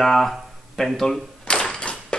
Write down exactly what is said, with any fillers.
la pentol